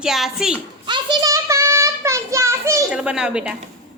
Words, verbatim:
પંચ્યાસી. ચલો બનાવો બેટા.